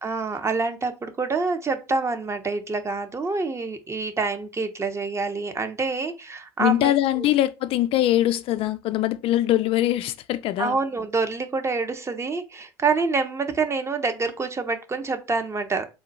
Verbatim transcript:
ఆ! అలాంటప్పుడు కూడా చెప్తామనమాట. ఇట్లా కాదు ఈ ఈ టైంకి ఇట్లా చేయాలి. అంటే వింటాదా ఆమెకి అండి? లేకపోతే ఇంకా ఏడుస్తదా? కొంతమంది పిల్లలు డొల్లి మరీ ఏడుస్తారు కదా! అవును. దొర్లి కూడా ఏడుస్తది. కానీ నెమ్మదిగా నేను దగ్గర కూర్చోబెట్టుకొని చెప్తా అనమాట.